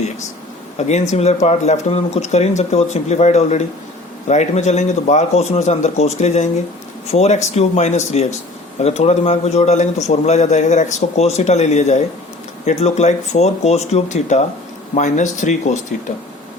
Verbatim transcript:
X. Again similar part, left में हम कुछ कर ही नहीं सकते, वो सिंप्लीफाइड ऑलरेडी। राइट में चलेंगे तो बाहर कोस इनवर्स अंदर कोस के लिए जाएंगे। Four x cube minus three x, अगर थोड़ा दिमाग पे जोर डालेंगे तो फॉर्मूला याद आएगा। अगर एक्स को कोस थीटा ले लिया जाए, it look like four cos cube theta minus three cos theta.